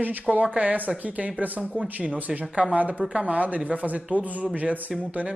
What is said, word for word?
A gente coloca essa aqui, que é a impressão contínua, ou seja, camada por camada, ele vai fazer todos os objetos simultaneamente.